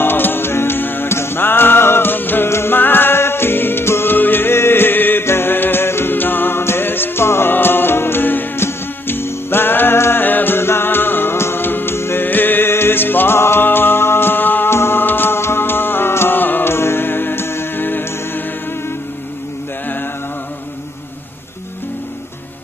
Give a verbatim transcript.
And I come out from her, my people, yeah, Babylon is falling. Babylon is falling down.